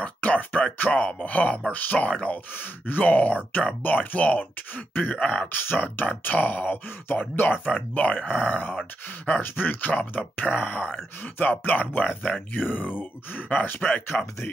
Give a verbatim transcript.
Cashback come homicidal. Your death might won't be accidental. The knife in my hand has become the pain. The blood within you has become the